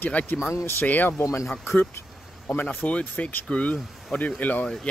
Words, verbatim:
rigtig mange sager, hvor man har købt, og man har fået et fake skøde, og det, eller, ja,